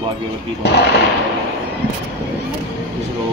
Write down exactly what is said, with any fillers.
जागेवरती